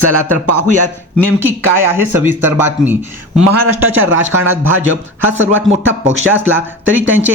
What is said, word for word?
चला तर पाहूयात नेमकी काय आहे सविस्तर बातमी। महाराष्ट्राच्या राजकारणात भाजप हा सर्वात मोठा पक्ष असला तरी त्यांचे